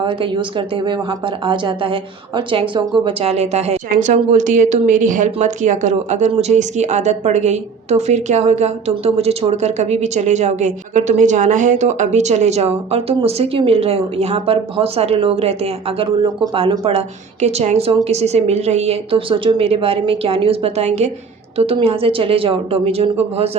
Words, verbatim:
Power का use करते हुए वहाँ पर आ जाता है और चैंग सोंग को बचा लेता है। चैंग सोंग बोलती है तुम मेरी हेल्प मत किया करो, अगर मुझे इसकी आदत पड़ गई तो फिर क्या होगा, तुम तो मुझे छोड़कर कभी भी चले जाओगे, अगर तुम्हें जाना है तो अभी चले जाओ, और तुम मुझसे क्यों मिल रहे हो, यहाँ पर बहुत सारे लोग रहते हैं, अगर उन लोग को मालूम पड़ा कि चैंग सोंग किसी से मिल रही है तो सोचो मेरे बारे में क्या न्यूज़ बताएंगे, तो तुम यहाँ से चले जाओ। डोमिजोन को बहुत